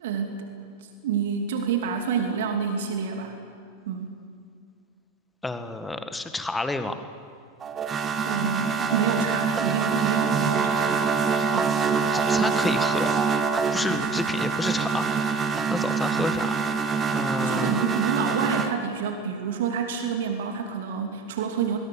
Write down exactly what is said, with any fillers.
呃，你就可以把它算饮料那一系列吧。嗯呃，是茶类吗？嗯，没有茶可以喝。早餐可以喝，不是乳制品，也不是茶。那早餐喝啥？嗯，就是你老外他比较，比如说他吃个面包，他可能除了喝牛